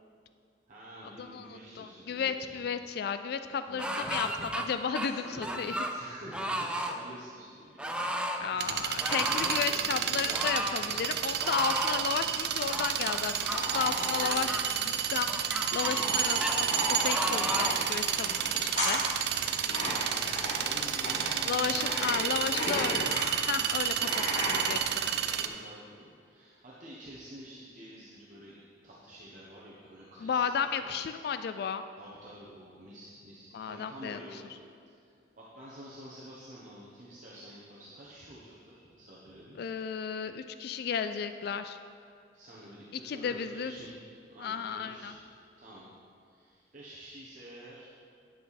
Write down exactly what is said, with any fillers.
Adını unuttum. Güveç güveç ya. Güveç kaplarında mı yapsam acaba dedim soteyi. Tekli güveç kaplarında yapabilirim. Onu da altına lavaş deyince oradan geldi. Onun da altına lavaş sistem lavaşın arasına soteyi koyuyorum güveç kapının içinde. Lavaşın, ha lavaşı da öyle. Heh öyle kapatabilecektim. Hatta içerisinde işte cevizli böyle tatlı şeyler var ya böyle. Badem yakışır mı acaba? Tabii tabii o mis mis. Badem de yakışır. Bak ben sana San Sebastian'ı anlatayım istersen yaparsın. Kaç kişi olacaktı misafirlerimiz? Ee, üç kişi gelecekler. Sen de birlikte. İki de biziz. Aha aynen. Tamam. Beş kişi ise eğer